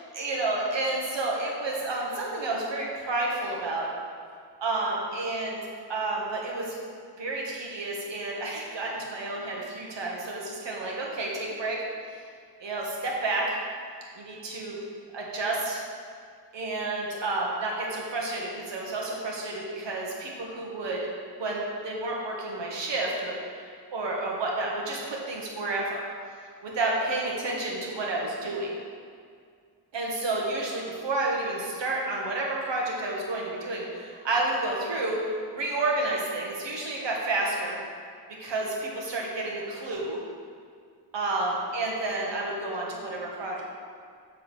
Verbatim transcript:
You know, and so it was, um, something I was very prideful about, um, and, um, but it was very tedious, and I had gotten into my own head a few times, so it's just kinda like, "Okay, take a break, you know, step back. You need to adjust and, um, not get so frustrated," because I was also frustrated because people who would, when they weren't working my shift or or or whatnot, would just put things wherever without paying attention to what I was doing. And so usually before I would even start on whatever project I was going to be doing, I would go through, reorganize things. Usually it got faster because people started getting the clue, um, and then I would go on to whatever project.